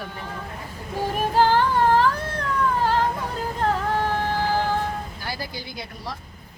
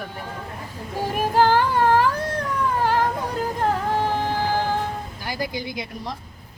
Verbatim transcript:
முருகா முருகா. நான் இதை கேள்வி கேட்கணுமா?